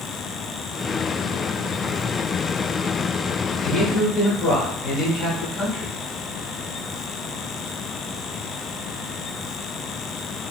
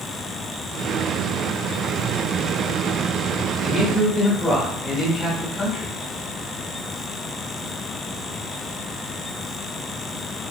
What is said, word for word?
In abroad and in Catholic countries.